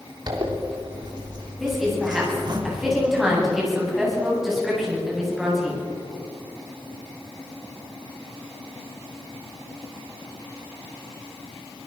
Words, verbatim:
This is perhaps a fitting time to give some personal description of Miss Bronte.